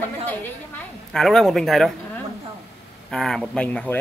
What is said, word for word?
Mình thầy đi chứ mấy. À lúc đó một mình thầy thôi. À, một mình mà hồi đấy